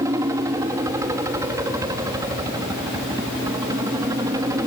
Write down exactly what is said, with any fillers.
(no speech)